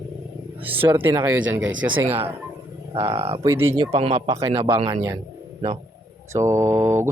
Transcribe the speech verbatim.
swerte na kayo dyan guys, kasi nga uh, pwede nyo pang mapakinabangan yan, no? So